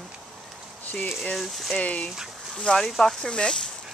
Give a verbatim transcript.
She is a Rottie Boxer mix.